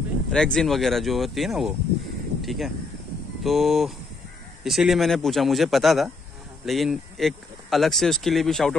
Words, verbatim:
रेक्सिन वगैरह जो होती है ना वो, ठीक है। तो इसीलिए मैंने पूछा, मुझे पता था, लेकिन एक अलग से उसके लिए भी शाउट